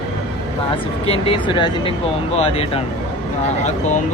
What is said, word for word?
ആസിഫിൻ്റെയും സുരാജിൻ്റെയും combo ആദ്യമായിട്ടാണ്. ആ combo